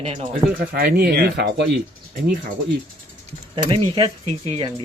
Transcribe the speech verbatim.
แน่นอนก็คือคล้ายๆนี่ไอ้นี่ขาวกว่าอีกไอ้นี่ขาวกว่าอีกแต่ไม่มีแค่ซีซีอย่างเดียว